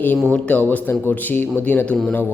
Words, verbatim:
এই মুহূর্তে অবস্থান করছি মদিনাতুল মুনাওয়ারা।